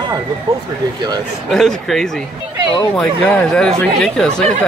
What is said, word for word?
God, they're both ridiculous. That is crazy. Oh my gosh, that is ridiculous. Look at that.